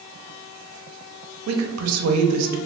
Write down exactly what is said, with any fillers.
We could persuade this